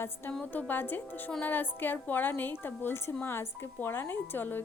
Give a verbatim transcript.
পাঁচটা মতো বাজে। তো সোনার আজকে আর পড়া নেই, তা বলছে মা আজকে পড়া নেই, চলো